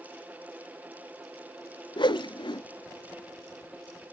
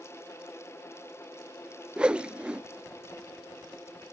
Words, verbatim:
(no speech)